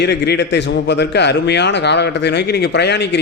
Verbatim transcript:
கிரீடத்தை சுமப்பதற்கு அருமையான காலகட்டத்தை நோக்கி நீங்கள் பிரயாணிக்கிறீங்க.